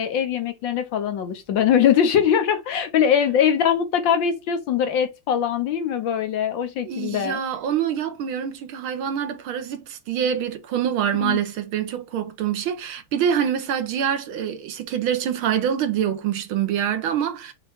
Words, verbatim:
ev yemeklerine falan alıştı. Ben öyle düşünüyorum. Böyle ev, evden mutlaka besliyorsundur et falan değil mi böyle o şekilde? Ya onu yapmıyorum çünkü hayvanlarda parazit diye bir konu var maalesef, benim çok korktuğum bir şey. Bir de hani mesela ciğer e, işte kediler için faydalıdır diye okumuştum bir yerde ama